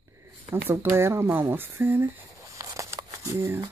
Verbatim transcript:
I'm so glad I'm almost finished. Yeah.